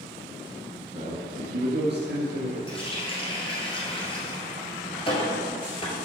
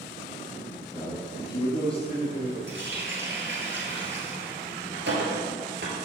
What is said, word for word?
Uh, if you would go stand for